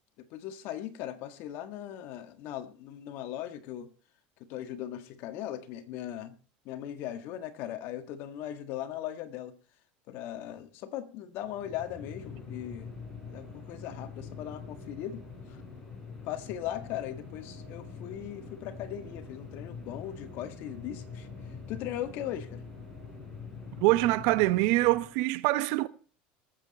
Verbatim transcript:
Depois eu saí, cara, passei lá na, na, numa loja que eu, que eu tô ajudando a ficar nela, que minha, minha, minha mãe viajou, né, cara? Aí eu tô dando uma ajuda lá na loja dela, pra, só pra dar uma olhada mesmo, e é uma coisa rápida, só pra dar uma conferida. Passei lá, cara, e depois eu fui, fui pra academia, fiz um treino bom de costas e bíceps. Tu treinou o que hoje, cara? Hoje na academia eu fiz parecido